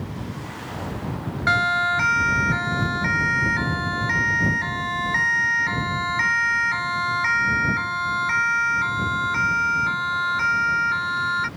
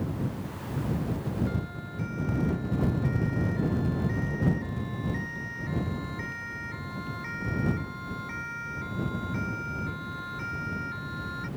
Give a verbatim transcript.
(no speech)